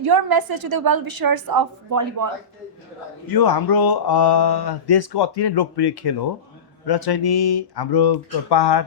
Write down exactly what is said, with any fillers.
Your message to the well-wishers of volleyball. यो हाम्रो देशको अति नै लोकप्रिय खेल हो र चाहिँ नि हाम्रो पहाड